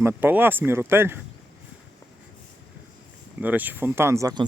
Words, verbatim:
Медпалас, Міротель. До речі, фонтан за консервацією.